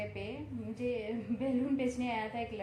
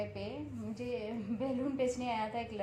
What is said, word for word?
पे मुझे बैलून बेचने आया था एक